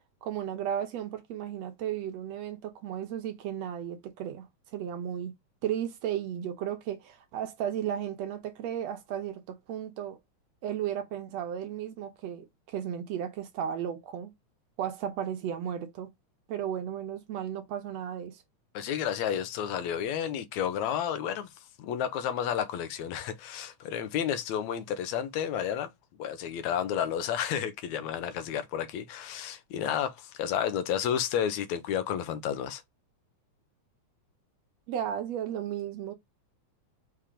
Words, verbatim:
como una grabación, porque imagínate vivir un evento como eso y que nadie te crea. Sería muy triste y yo creo que hasta si la gente no te cree, hasta cierto punto, él hubiera pensado de él mismo que, que es mentira, que estaba loco o hasta parecía muerto. Pero bueno, menos mal no pasó nada de eso. Pues sí, gracias a Dios todo salió bien y quedó grabado y bueno, una cosa más a la colección. Pero en fin, estuvo muy interesante, Mariana. Voy a seguir lavando la loza, que ya me van a castigar por aquí. Y nada, ya sabes, no te asustes y ten cuidado con los fantasmas. Gracias, lo mismo.